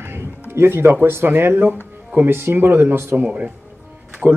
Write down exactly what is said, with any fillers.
Io ti do questo anello come simbolo del nostro amore.